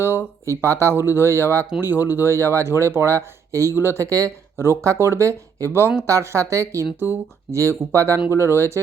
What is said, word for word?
এই পাতা হলুদ হয়ে যাওয়া, কুঁড়ি হলুদ হয়ে যাওয়া, ঝরে পড়া এইগুলো থেকে রক্ষা করবে এবং তার সাথে কিন্তু যে উপাদানগুলো রয়েছে